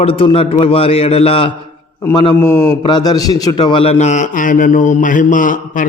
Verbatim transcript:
పడుతున్నటువంటి వారి ఎడల మనము ప్రదర్శించుట వలన ఆయనను మహిమ